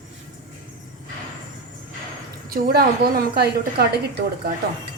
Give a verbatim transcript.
ചൂടാകുമ്പോൾ നമുക്ക് അതിലോട്ട് കടുക് ഇട്ട് കൊടുക്കാം കേട്ടോ.